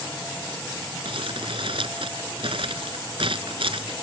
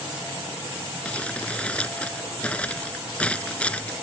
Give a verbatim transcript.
(no speech)